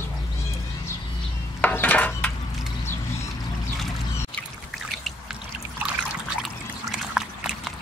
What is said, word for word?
(no speech)